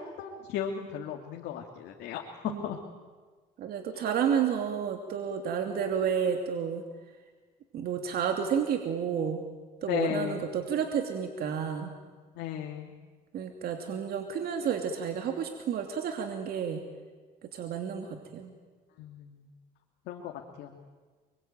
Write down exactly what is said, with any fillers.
했던 기억은 별로 없는 것 같기는 해요. 맞아요. 또 잘하면서 또 나름대로의 또 뭐 자아도 생기고 또 원하는 네. 것도 뚜렷해지니까. 네. 그러니까 점점 크면서 이제 자기가 하고 싶은 걸 찾아가는 게 그쵸. 맞는 것 같아요. 음. 그런 것 같아요.